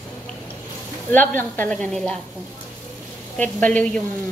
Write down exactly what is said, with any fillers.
Love lang talaga nila ako. Kahit baliw yung